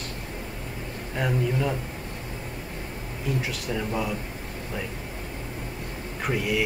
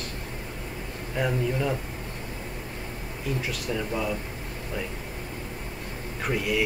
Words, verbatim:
and you're not interested about like create